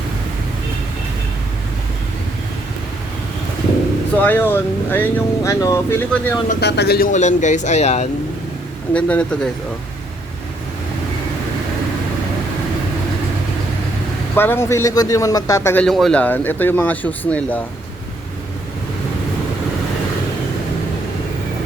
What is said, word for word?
So ayun, ayun yung ano, feeling ko hindi naman magtatagal yung ulan guys. Ayan. Ang ganda nito guys, oh. Parang feeling ko hindi naman magtatagal yung ulan. Ito yung mga shoes nila.